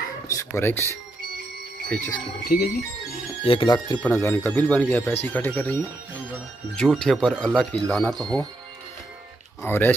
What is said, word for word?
सुपरएक्स पेचस की। ठीक है जी, एक लाख तिरपन हज़ार का बिल बन गया, पैसे इकट्ठे कर रही हैं। जूठे पर अल्लाह की लानत हो और